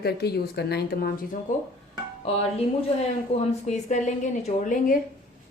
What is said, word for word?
करके यूज़ करना है इन तमाम चीज़ों को। और लीमू जो है उनको हम स्क्वीज़ कर लेंगे, निचोड़ लेंगे